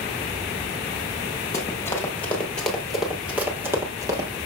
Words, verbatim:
(no speech)